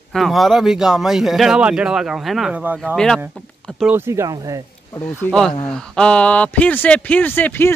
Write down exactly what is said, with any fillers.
हाँ। तुम्हारा भी गाँव ही है, डढ़वा डढ़वा गाँव है ना, मेरा पड़ोसी गाँव है, पड़ोसी गाँव है। फिर से फिर से फिर